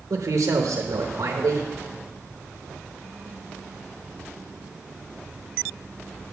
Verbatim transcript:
Look for yourself, said Miller quietly.